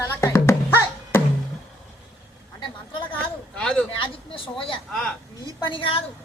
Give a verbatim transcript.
అంటే మంత్రాల కాదు మ్యాజిక్ మే సోయా నీ పని కాదు